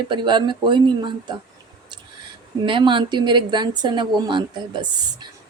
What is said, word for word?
परिवार में कोई नहीं मानता, मैं मानती हूँ, मेरे ग्रैंडसन है वो मानता है बस।